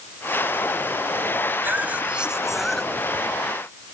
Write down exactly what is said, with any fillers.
That is what